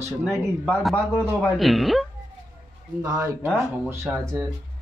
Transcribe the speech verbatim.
নাকি বার বার করে দেবো ভাই। ভাই সমস্যা আছে।